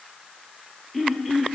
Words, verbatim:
(no speech)